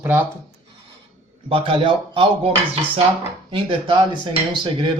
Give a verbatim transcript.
prata. Bacalhau ao Gomes de Sá, em detalhes, sem nenhum segredo.